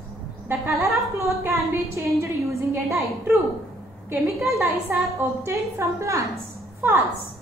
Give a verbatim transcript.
The color of cloth can be changed using a dye. True. Chemical dyes are obtained from plants. False.